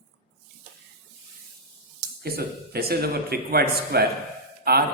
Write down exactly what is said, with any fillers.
Okay, so this is our required square. R